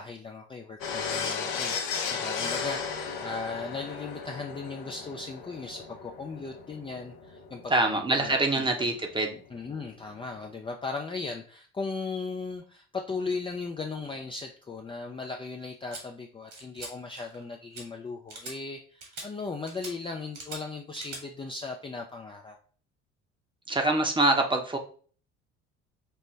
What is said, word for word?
bahay lang ako eh, work from home lang ako eh. Kaya kumbaga, ah, nalilimitahan din yung gastusin ko, yung sa pagko-commute, ganyan, yung Tama, malaki rin yung pagpapagamot. natitipid. Mm, tama, oh, 'di ba? Parang ayan, kung patuloy lang yung gano'ng mindset ko na malaki yung naitatabi ko at hindi ako masyadong nagiging maluho, eh, ano, madali lang, hindi walang imposible dun sa pinapangarap. Tsaka mas makakapag-fo